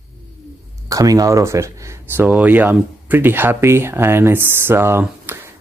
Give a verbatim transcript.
coming out of it. So yeah, I'm pretty happy, and it's uh,